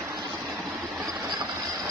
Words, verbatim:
(no speech)